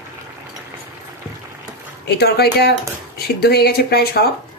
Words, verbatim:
এই তরকারিটা সিদ্ধ হয়ে গেছে প্রায় সব।